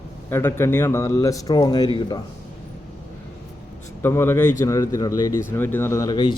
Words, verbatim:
ഇടക്കണ്ണി കണ്ട നല്ല സ്ട്രോങ് ആയിരിക്കും കേട്ടോ. ഇഷ്ടംപോലെ കഴിച്ചിട്ടുണ്ട്, എടുത്തിട്ടുണ്ട്. ലേഡീസിന് പറ്റി നല്ല നല്ല കഴിച്ചു.